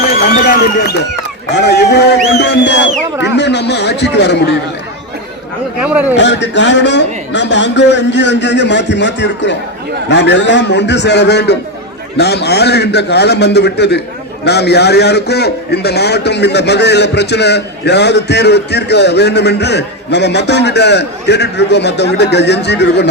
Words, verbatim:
நம்மதான் கொண்டு வந்தோம். ஆனா இவ்வளவு கொண்டு வந்தோம், இன்னும் நம்ம ஆட்சிக்கு வர முடியவில்லை. அதற்கு காரணம் நம்ம அங்க இங்கே அங்கே மாத்தி மாத்தி இருக்கிறோம். நாம் எல்லாம் ஒன்று சேர வேண்டும். நாம் ஆளுகின்ற காலம் வந்து விட்டது. நாம் யார் யாருக்கோ இந்த மாவட்டம் இந்த வகையில பிரச்சனை ஏதாவது தீர்வு தீர்க்க வேண்டும் என்று நம்ம மத்தவங்க கிட்ட கேட்டுட்டு இருக்கோம், மத்தவங்க கிட்ட எஞ்சிட்டு இருக்கோம்.